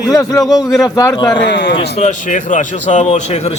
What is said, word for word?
Police लोगों को गिरफ्तार कर रहे हैं। जिस तरह शेख राशिद साहब और शेख